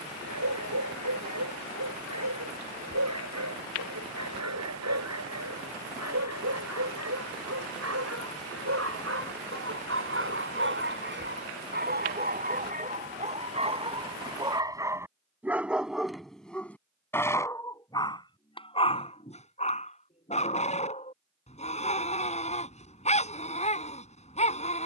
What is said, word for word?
(no speech)